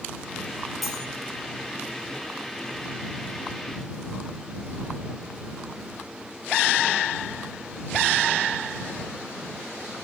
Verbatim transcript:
(no speech)